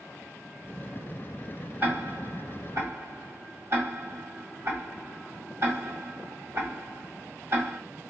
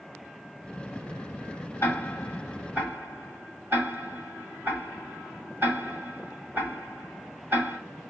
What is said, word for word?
(no speech)